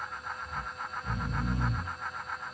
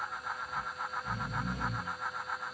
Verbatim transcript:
(no speech)